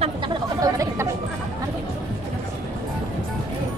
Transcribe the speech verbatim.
năm phần trăm là một trăm tư lấy phần trăm.